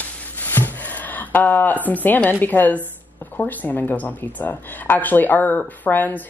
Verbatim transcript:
Uh, some salmon, because of course salmon goes on pizza. Actually, our friends